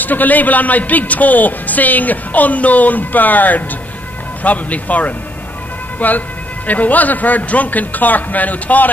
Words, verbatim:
Stuck a label on my big toe saying unknown bird. Probably foreign. Well, if it wasn't for a drunken Cork man who thought